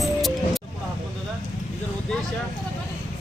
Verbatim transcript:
ಇದರ ಉದ್ದೇಶ